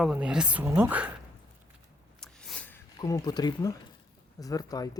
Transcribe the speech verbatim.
Рисунок. Кому потрібно, звертайтеся.